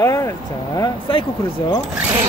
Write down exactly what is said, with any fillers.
자, 사이코 크루저